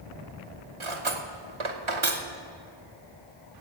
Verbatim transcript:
(no speech)